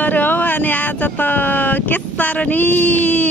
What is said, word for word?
Aduh, ini aja tuh, kisar nih.